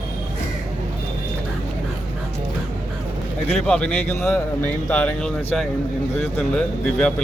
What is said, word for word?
ഇതിലിപ്പോൾ അഭിനയിക്കുന്ന മെയിൻ താരങ്ങൾ എന്ന് വെച്ചാൽ ഇന്ദ്രജിത്ത് ഉണ്ട്, ദിവ്യ